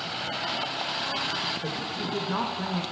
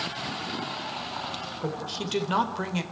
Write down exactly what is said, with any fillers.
He did not bring it